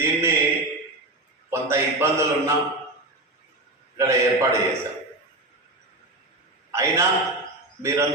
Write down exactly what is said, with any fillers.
దీన్ని కొంత ఇబ్బందులున్నా ఇక్కడ ఏర్పాటు చేశాం. అయినా మీరందరూ